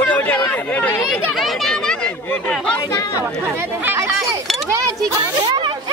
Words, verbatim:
ठीक है।